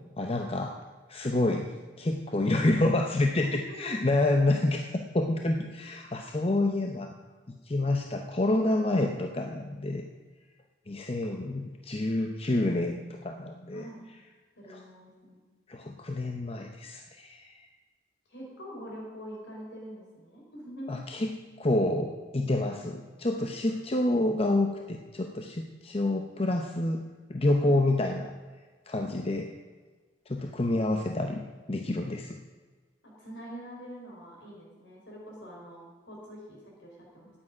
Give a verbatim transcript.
あ、なんか、すごい、結構いろいろ忘れてて、な、なんか、本当に、あ、そういえば、行きました。コロナ前とかなんで、にせんじゅうきゅうねんとかなんで、はい。それはですね。ろくねんまえですね。結構ご旅行行かれてるんですね。あ、結構いてます。ちょっと出張が多くて、ちょっと出張プラス旅行みたいな感じで、ちょっと組み合わせたりできるんです。あ、つなげられるのはいいですね。それこそ、あの、交通費、さっきおっしゃってました